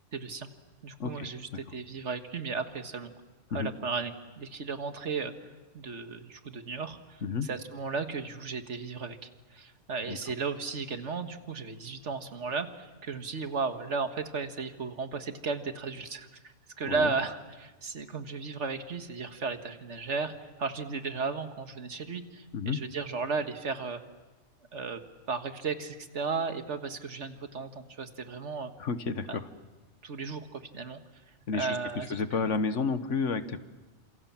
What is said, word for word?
C'est le sien. Du coup, moi, OK, j'ai juste d'accord. été vivre avec lui, mais après seulement, pas Mmh la mh. première année. Dès qu'il est rentré, heu, de du coup de Niort, Mmh c'est à mh. ce moment-là que du coup j'ai été vivre avec. Heu et c'est D'accord. là aussi également, du coup j'avais dix-huit ans à ce moment-là, que je me suis dit: «Waouh, là en fait, ouais, ça y est, il faut vraiment passer le cap d'être adulte». Parce que Ouais. là, c'est comme je vais vivre avec lui, c'est-à-dire faire les tâches ménagères, enfin je disais déjà avant quand je venais chez lui, Mmh mais je veux mh. dire genre là, les faire, heu heu, par réflexe et cetera et pas parce que je viens une fois de temps en temps, tu vois? C'était vraiment, heu, OK, bah, d'accord. tous les jours quoi finalement. Et des choses que tu Heu, sauf faisais que pas à la maison non plus avec tes